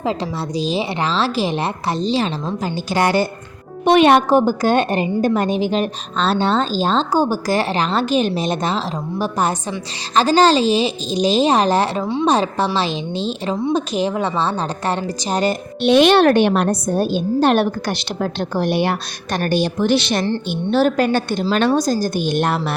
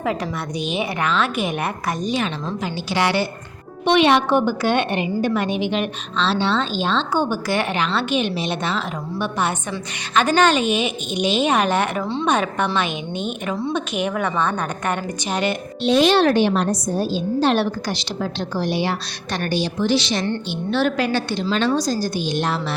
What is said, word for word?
பட்ட மாதிரியே ராகேலை கல்யாணமும் பண்ணிக்கிறாரு. இப்போ யாக்கோபுக்கு ரெண்டு மனைவிகள். ஆனால் யாக்கோபுக்கு ராகேல் மேலே தான் ரொம்ப பாசம். அதனாலேயே லேயால ரொம்ப அற்பமாக எண்ணி ரொம்ப கேவலமாக நடத்த ஆரம்பித்தார். லேயாளுடைய மனசு எந்த அளவுக்கு கஷ்டப்பட்டிருக்கோம் இல்லையா? தன்னுடைய புருஷன் இன்னொரு பெண்ணை திருமணமும் செஞ்சது இல்லாமல்